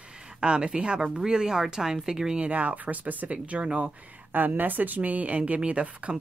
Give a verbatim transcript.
Um, if you have a really hard time figuring it out for a specific journal, uh, message me and give me the